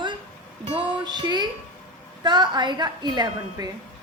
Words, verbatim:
घोषी त आएगा इलेवन पे।